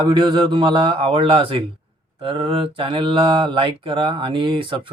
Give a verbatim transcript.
हा व्हिडिओ जर तुम्हाला आवडला असेल तर चॅनलला लाईक करा आणि सबस्क्राईब